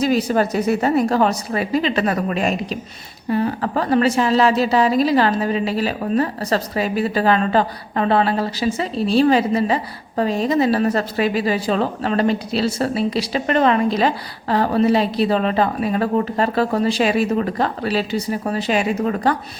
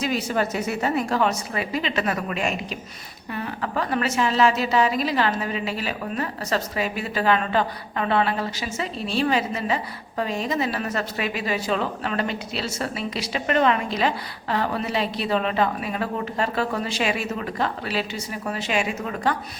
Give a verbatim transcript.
അഞ്ച് piece purchase ചെയ്താൽ നിങ്ങൾക്ക് ഹോൾസെയിൽ റേറ്റിന് കിട്ടുന്നതും കൂടി ആയിരിക്കും. അപ്പോൾ നമ്മുടെ ചാനൽ ആദ്യമായിട്ട് ആരെങ്കിലും കാണുന്നവരുണ്ടെങ്കിൽ ഒന്ന് സബ്സ്ക്രൈബ് ചെയ്തിട്ട് കാണും കേട്ടോ. നമ്മുടെ ഓണം കളക്ഷൻസ് ഇനിയും വരുന്നുണ്ട്. അപ്പോൾ വേഗം തന്നെ ഒന്ന് സബ്സ്ക്രൈബ് ചെയ്ത് വെച്ചോളൂ. നമ്മുടെ മെറ്റീരിയൽസ് നിങ്ങൾക്ക് ഇഷ്ടപ്പെടുവാണെങ്കിൽ ഒന്ന് ലൈക്ക് ചെയ്തോളൂ കേട്ടോ. നിങ്ങളുടെ കൂട്ടുകാർക്കൊക്കെ ഒന്ന് ഷെയർ ചെയ്ത് കൊടുക്കുക, റിലേറ്റീവ്സിനൊക്കെ ഒന്ന് ഷെയർ ചെയ്ത് കൊടുക്കുക.